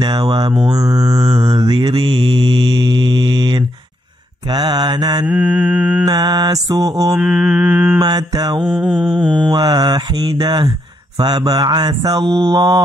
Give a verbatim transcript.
ومنذرين كان الناس أمة واحدة فبعث الله